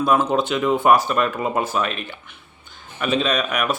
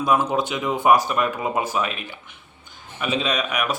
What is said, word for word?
എന്താണ് കുറച്ചൊരു ഫാസ്റ്ററായിട്ടുള്ള പൾസായിരിക്കാം, അല്ലെങ്കിൽ അയാളുടെ